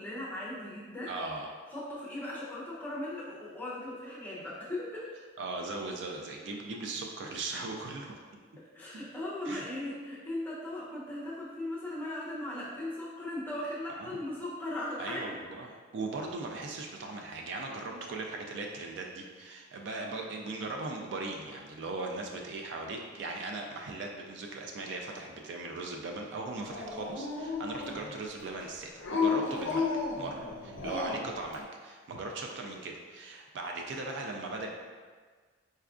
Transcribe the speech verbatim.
لنا عادي جدا. اه حطه في ايه بقى، شوكولاته وكراميل، واقعد اطلب فيه حاجات بقى. اه زود زود زي جيب جيب السكر للشعب كله. اه والله يعني انت الطبق كنت هتاخد فيه مثلا ما يعادل معلقتين سكر، انت واخد لك اه طن سكر على ايوه الحاجه. والله، وبرضه ما بحسش بطعم الحاجه. يعني انا جربت كل الحاجات اللي هي الترندات دي، ب- ب- بنجربها مجبرين، يعني اللي هو الناس بت ايه حواليك. يعني انا محلات بدون ذكر اسماء اللي هي فتحت بتعمل رز بلبن، اول ما فتحت خالص انا رحت جربت الرز بلبن الساده وجربته بالمانجا مره، اللي هو عليه قطع مانجا، ما جربتش اكتر من كده. بعد كده بقى لما بدأ